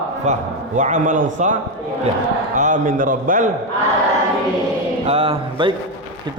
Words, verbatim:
wa amalan salih. Amin rabbal alamin. Ah, baik.